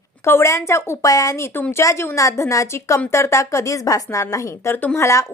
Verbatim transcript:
कवड्यांच्या उपायाने तुमच्या जीवनात धनाची कमतरता कधीच भासणार नाही. तर तुम्हाला